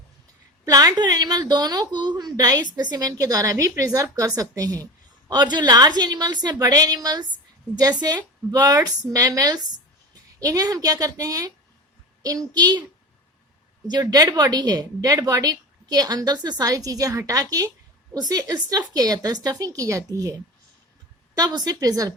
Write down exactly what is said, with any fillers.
Plant और animal दोनों को हम ड्राई स्पेसिमेन के द्वारा भी प्रिजर्व कर सकते हैं। और जो लार्ज एनिमल्स हैं, बड़े एनिमल्स जैसे बर्ड्स, मैमल्स, इन्हें हम क्या करते हैं, इनकी जो डेड बॉडी है, डेड बॉडी के अंदर से सारी चीजें हटा के उसे स्टफ किया जाता है, स्टफिंग की जाती है, तब उसे प्रिजर्व